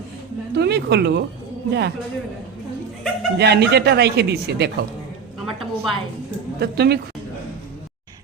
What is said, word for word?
তুমি খোলো, যা যা নিজেরটা রেখে দিছে, দেখো আমারটা মোবাইল, তো তুমি